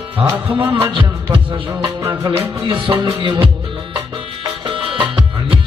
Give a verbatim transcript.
हातमा नजन पर्छ जो नखले ती सौर्य हो